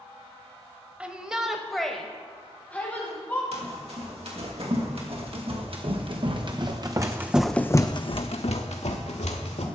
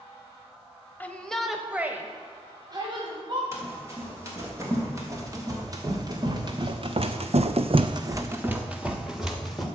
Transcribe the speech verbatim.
I'm not afraid. I was born.